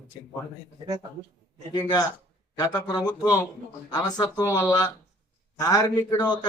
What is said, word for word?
ముఖ్యంగా గత ప్రభుత్వం అలసత్వం వల్ల కార్మికుడు ఒక